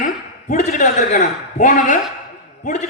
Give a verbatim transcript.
புடிச்சுக்கிட்டு வந்திருக்கானா போனத புடிச்சு